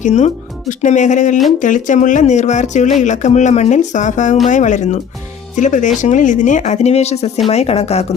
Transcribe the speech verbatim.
ക്കുന്നു. ഉഷ്ണമേഖലകളിലും തെളിച്ചമുള്ള നീർവാർച്ചയുള്ള ഇളക്കമുള്ള മണ്ണിൽ സ്വാഭാവികമായി വളരുന്നു. ചില പ്രദേശങ്ങളിൽ ഇതിനെ അധിനിവേശ സസ്യമായി കണക്കാക്കുന്നു.